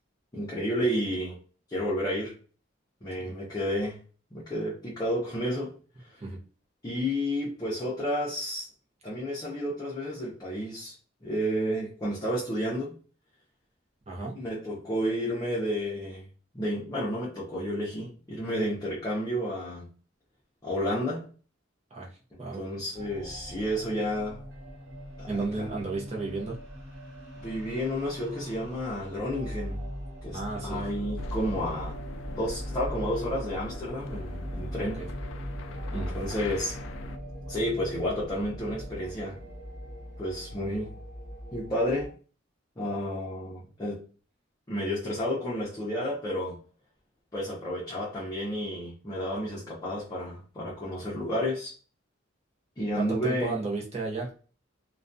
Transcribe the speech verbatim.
Increíble y quiero volver a ir. Me me quedé me quedé picado con eso. Ujú. Y, pues, otras también he salido otras veces del país, eh, cuando estaba estudiando Ajá. me tocó irme de de in bueno, no me tocó, yo elegí irme de intercambio a a Holanda. Ay, guau. Entonces, sí, eso ya ¿En dónde anduviste viviendo? Viví en una ciudad que se llama Groningen, que Ah, está sí. ahí como a dos estaba como a dos horas de Ámsterdam en en tren. Okey. Mm. Entonces, sí, pues, igual totalmente una experiencia, pues, muy muy padre. Ah, eh, medio estresado con la estudiada, pero, pues, aprovechaba también y me daba mis escapadas para para conocer lugares. Y ¿Cuánto tiempo anduve anduviste allá?